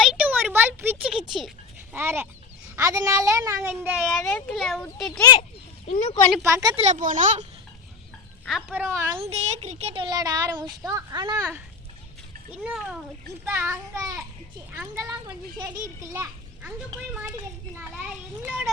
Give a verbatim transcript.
போயிட்டு ஒரு பால் பிச்சுக்கிச்சு வேற. அதனால நாங்கள் இந்த இடத்துல விட்டுட்டு இன்னும் கொஞ்சம் பக்கத்தில் போனோம். அப்புறம் அங்கேயே கிரிக்கெட் விளையாட ஆரம்பிச்சிட்டோம். ஆனால் இன்னும் இப்போ அங்கே அங்கெல்லாம் கொஞ்சம் செடி இருக்குல்ல, அங்கே போய் மாட்டிக்கிறதுனால என்னோட